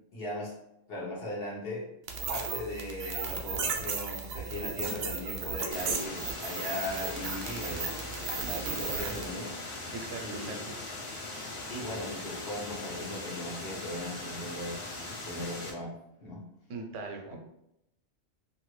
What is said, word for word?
Y además, claro, más adelante, parte de la población que aquí en la Tierra también puede estar allá y vivir, ¿no? La situación, ¿no? Sí, claro, claro. Y bueno, después compartiendo tecnología que van aprendiendo primero que va, ¿no? Tal cual.